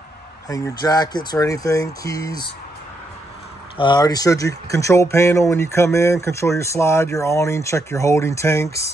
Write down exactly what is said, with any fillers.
hang your jackets or anything, keys. Uh, I already showed you control panel when you come in, control your slide, your awning, check your holding tanks.